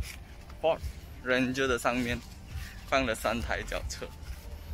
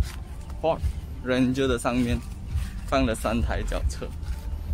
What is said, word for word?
Ford Ranger 的上面放了三台脚车。